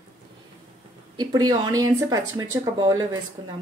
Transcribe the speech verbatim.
ఇప్పుడు ఈ ఆనియన్స్ పచ్చిమిర్చి ఒక బౌల్లో వేసుకుందాం.